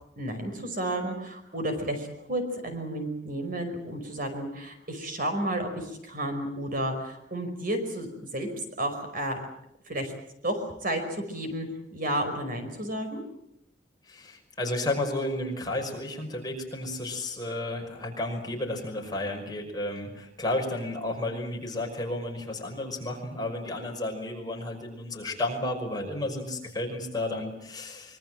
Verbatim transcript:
Nein zu sagen oder vielleicht kurz einen Moment nehmen, um zu sagen: „Ich schaue mal, ob ich kann“, oder um dir zu selbst auch, äh, vielleicht doch Zeit zu geben, ja oder nein zu sagen? Also, ich sage mal so, in dem Kreis, wo ich unterwegs bin, ist das, äh, halt gang und gäbe, dass man da feiern geht. Ähm, klar habe ich dann auch mal irgendwie gesagt: „Hey, wollen wir nicht was anderes machen?“ Aber wenn die anderen sagen: „Ne, wir wollen halt in unsere Stammbar, wo wir halt immer sind, das gefällt uns da“, dann